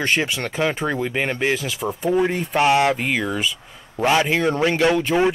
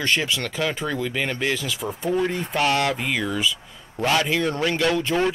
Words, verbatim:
dealerships in the country. We've been in business for forty-five years right here in Ringgold, Georgia.